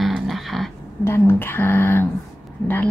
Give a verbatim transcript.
นะคะด้านข้างด้าน